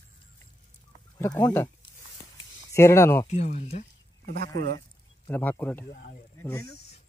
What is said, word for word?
এটা কোনটা সেরেডা নো কি বলতে ভাকুর এটা ভাকুরটা